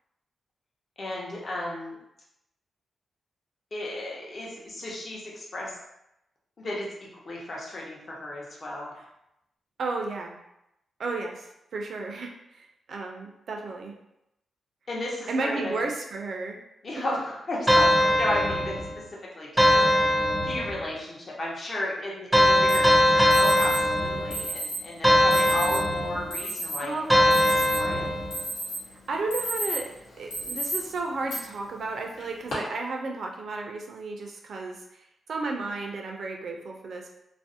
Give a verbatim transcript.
And, um i is so she's expressed that it's equally frustrating for her as well. Oh, yeah. Oh, yes, for sure. Um, definitely. And this is It might sort of be a worse for her. yeah, of course. No, I mean, but specifically to your to your relationship, I'm sure in in the bigger picture, oh, absolutely, and and that's probably all the more reason why you Well wanna be supportive. I don't know how to eh, this is so hard to talk about, I feel like, 'cause I I have been talking about it recently just 'cause it's on my mind and I'm very grateful for this.